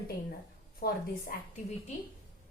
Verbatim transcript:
container. For this activity,